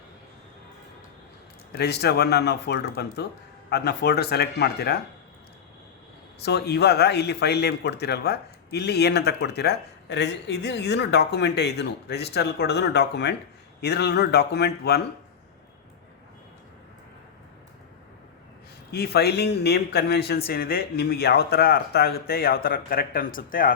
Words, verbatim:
Register one ಅನ್ನೋ folder ಬಂತು. ಅದನ್ನ ಫೋಲ್ಡ್ರ್ ಸೆಲೆಕ್ಟ್ ಮಾಡ್ತೀರಾ. ಸೊ ಇವಾಗ ಇಲ್ಲಿ ಫೈಲ್ ನೇಮ್ ಕೊಡ್ತೀರಲ್ವ, ಇಲ್ಲಿ ಏನಂತ ಕೊಡ್ತೀರಾ, ರೆಜಿ ಇದು ಇದನ್ನು ಡಾಕ್ಯುಮೆಂಟೇ, ಇದನ್ನು ರಿಜಿಸ್ಟರ್ಲ್ಲಿ ಕೊಡೋದನ್ನು ಡಾಕ್ಯುಮೆಂಟ್, ಇದರಲ್ಲೂ ಡಾಕ್ಯುಮೆಂಟ್ ಒನ್. ಈ ಫೈಲಿಂಗ್ ನೇಮ್ ಕನ್ವೆನ್ಷನ್ಸ್ ಏನಿದೆ ನಿಮಗೆ ಯಾವ ಥರ ಅರ್ಥ ಆಗುತ್ತೆ, ಯಾವ ಥರ ಕರೆಕ್ಟ್ ಅನಿಸುತ್ತೆ ಆ